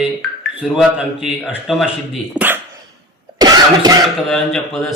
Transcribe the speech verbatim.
सुरुवात आमची अष्टमा सिद्धी स्वामी समर्थ दादांच्या पद